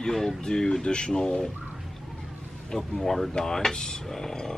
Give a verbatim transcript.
You'll do additional open water dives. Uh,